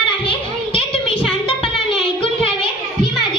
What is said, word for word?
आहे ते तुम्ही शांतपणाने ऐकून घ्यावे ही माझी